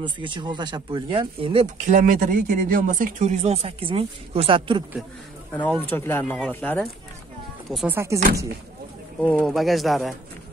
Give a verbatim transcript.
Ustiga chexol tashab qo'yilgan. Endi bu kilometrga keladigan bo'lsak to'rt yuz o'n sakkiz ming ko'rsatib turibdi. Mana oldichoklarining holatlari. to'qson sakkizinchi yil. O, bagajlari.